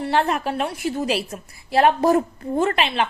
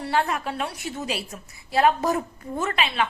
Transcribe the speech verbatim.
पुन्हा झाकण लावून शिजू द्यायचं. याला भरपूर टाइम लागतो.